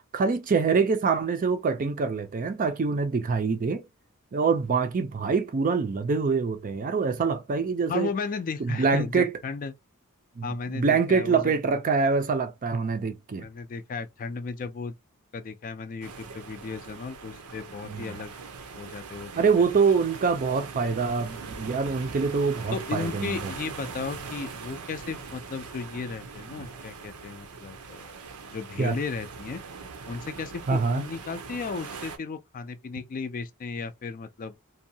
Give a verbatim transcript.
खाली चेहरे के सामने से वो कटिंग कर लेते हैं ताकि उन्हें दिखाई दे। और बाकी भाई पूरा लदे हुए होते हैं यार, वो ऐसा लगता है कि हाँ जैसे वो मैंने देखा है जब ब्लैंकेट ठंड। हाँ मैंने देखा है ब्लैंकेट वो जब। लपेट रखा है वैसा लगता है उन्हें देख के। मैंने देखा है ठंड में जब वो का देखा है मैंने यूट्यूब पे वीडियोस है ना, तो उससे बहुत ही अलग हो जाते हैं वो अरे वो दिखने तो में। उनका बहुत फायदा, यार उनके लिए तो वो तो बहुत इनके फायदेमंद है। ये बताओ कि वो कैसे, मतलब जो ये रहते हैं ना क्या कहते हैं, मतलब जो क्या? भेड़ें रहती हैं उनसे कैसे फिर हाँ हाँ। ऊन निकालते हैं, या उससे फिर वो खाने पीने के लिए ही बेचते हैं, या फिर मतलब